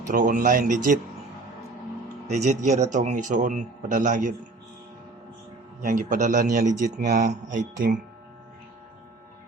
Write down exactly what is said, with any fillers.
True online, legit. Legit gyud atong isuon, padala gyud. Yang gipadala niya legit nga item.